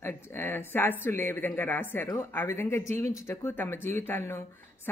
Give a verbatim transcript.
శాస్త్రులు ఏ విధంగా రాశారో ఆ విధంగా జీవించుటకు తమ జీవితాలను